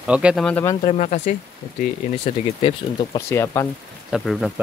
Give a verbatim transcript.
Oke teman-teman, terima kasih. Jadi ini sedikit tips untuk persiapan sebelum